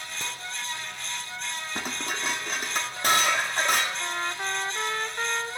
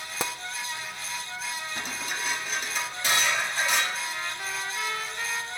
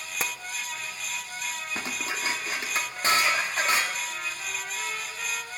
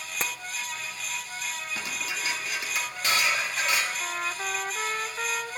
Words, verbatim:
(no speech)